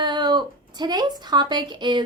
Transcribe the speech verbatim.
So today's topic is